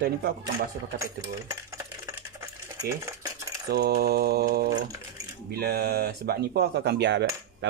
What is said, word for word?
Dan ini Pak, aku akan bahas pakai petrol. Okay. So bila sebab ni pun aku akan biar